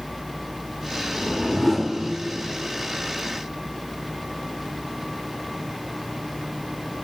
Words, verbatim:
(no speech)